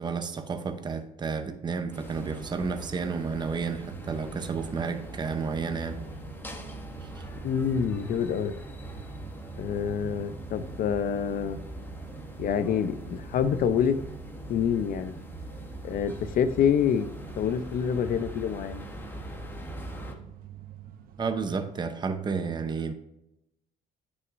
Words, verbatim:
ولا الثقافة بتاعت فيتنام، فكانوا بيخسروا نفسيا ومعنويا حتى لو كسبوا في معارك معينة يعني. امم جامد أوي. آه، طب آه، يعني الحرب طولت سنين يعني. آه، انت شايف ليه طولت كل ده من غير نتيجة معينة؟ اه بالظبط، يعني الحرب يعني